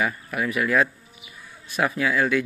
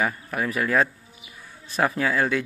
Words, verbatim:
Nah, kalian bisa lihat shaftnya L D